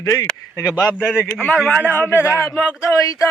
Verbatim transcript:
નહીં કે બાપ દાદા કે અમાર વાડા અમે મોકતો હોય તો